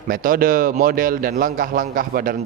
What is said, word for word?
Metode, model, dan langkah-langkah pada rencana